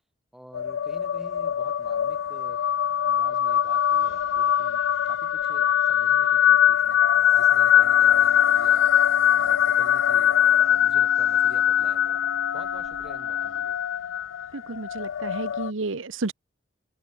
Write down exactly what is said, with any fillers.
और कहीं न कहीं बहुत मार्मिक अंदाज़ में ये बात हुई है हमारी, लेकिन काफ़ी कुछ समझने की चीज़ थी इसमें, जिसने कहीं न कहीं मेरा नज़रिया अ, बदलने की अ, मुझे लगता है नज़रिया बदला है मेरा। बहुत-बहुत शुक्रिया इन बातों के लिए। बिल्कुल, मुझे लगता है कि ये सुझाव